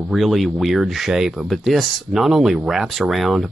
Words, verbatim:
really weird shape, but this not only wraps around